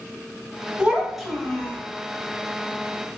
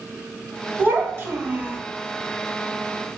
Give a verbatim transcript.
Filter.